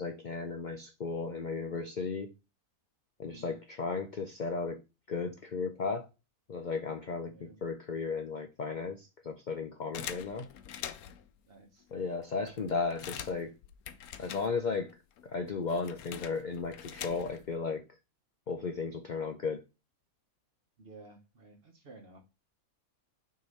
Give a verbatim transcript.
I can in my school, in my university, and just like trying to set out a good career path. I was like, I'm trying to look for a career in like finance because I'm studying commerce right now. Nice. But yeah, aside from that, it's just like as long as like I do well in the things that are in my control, I feel like hopefully things will turn out good. Yeah, right. That's fair enough.